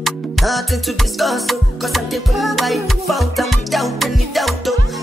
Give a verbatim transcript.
Nothing to discuss, cause I'm the one by fault and without any doubt.